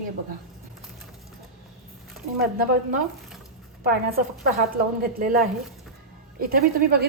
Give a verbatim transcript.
हे बघा, मी मधनं मधनं पाण्याचा फक्त हात लावून घेतलेला आहे. इथे मी तुम्ही बघितलं